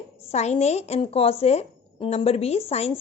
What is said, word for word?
sign A and cos A, number B sign